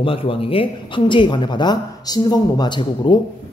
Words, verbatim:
로마 교황에게 황제의 관을 받아 신성 로마 제국으로